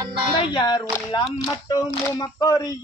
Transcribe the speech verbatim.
यारुल्ला मटो मुमकोरी